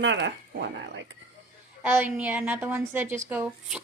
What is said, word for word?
Not a one I like. Oh, and yeah, not the ones that just go